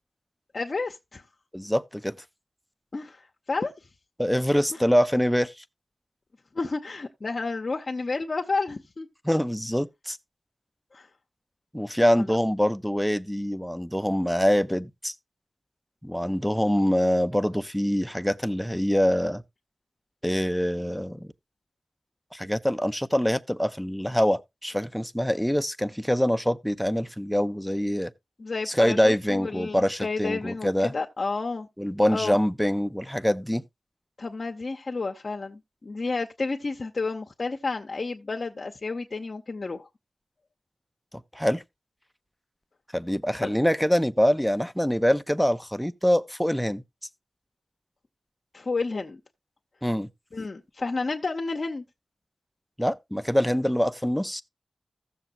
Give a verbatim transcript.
ايفرست. بالظبط كده. فعلا. ايفرست طلع في نيبال. ده احنا نروح النبال بقى فعلا. بالظبط. وفي خلاص. عندهم برضو وادي، وعندهم معابد، وعندهم آه، برضو في حاجات اللي هي آه، حاجات الأنشطة اللي هي بتبقى في الهواء، مش فاكر كان اسمها ايه، بس كان في كذا نشاط بيتعمل في الجو زي زي سكاي باراشوت دايفنج والسكاي وباراشوتنج دايفنج وكده، وكده، اه. والبون اه. جامبينج والحاجات دي. طب ما دي حلوة فعلا، دي activities هتبقى مختلفة عن أي بلد آسيوي تاني ممكن نروح. طب حلو. خلي يبقى خل... خلينا كده نيبال، يعني احنا نيبال كده على الخريطة فوق الهند. فوق الهند. مم. مم. فاحنا نبدأ من الهند. لا، ما كده الهند اللي بقت في النص.